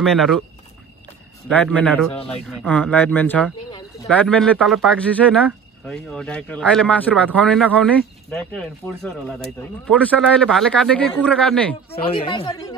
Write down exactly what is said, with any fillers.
लाइटम्यानहरु लाइटम्यानहरु अ लाइटम्यान छ लाइटम्यानले तल पाक्सी छैन खै ओ डाइरेक्टरलाई अहिले मासु भात खुवाउने नखुवाउने डाइरेक्टर हैन प्रोड्युसर होला दाइ त हैन प्रोड्युसरलाई अहिले भाले काट्ने कि कुखुरा काट्ने